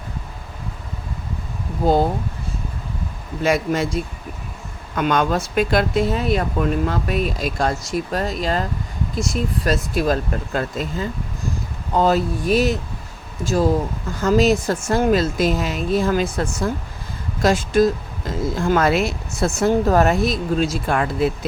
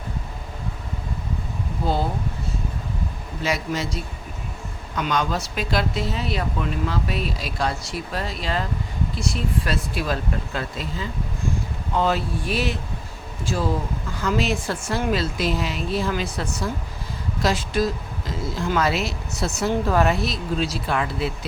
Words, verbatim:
वो black magic अमावस पे करते हैं या पूर्णिमा पे या एकादशी पर या किसी फेस्टिवल पर करते हैं। और ये जो हमें सत्संग मिलते हैं, ये हमें सत्संग कष्ट हमारे सत्संग द्वारा ही गुरुजी काट देते